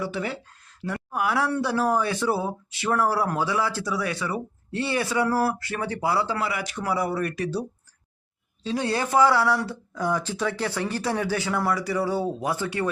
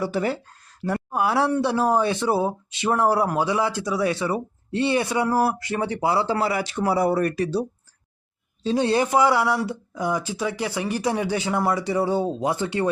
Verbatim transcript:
ಇರುತ್ತವೆ. ನನ್ನ ಆನಂದ್ ಅನ್ನೋ ಹೆಸರು ಶಿವಣ್ಣವರ ಮೊದಲ ಚಿತ್ರದ ಹೆಸರು. ಈ ಹೆಸರನ್ನು ಶ್ರೀಮತಿ ಪಾರ್ವತಮ್ಮ ರಾಜ್ಕುಮಾರ್ ಅವರು ಇಟ್ಟಿದ್ದು. ಇನ್ನು ಎ ಫಾರ್ ಆನಂದ್ ಚಿತ್ರಕ್ಕೆ ಸಂಗೀತ ನಿರ್ದೇಶನ ಮಾಡುತ್ತಿರೋರು ವಾಸುಕಿ